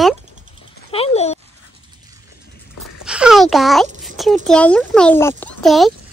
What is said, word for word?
Hello. Hi guys, today is my lucky day.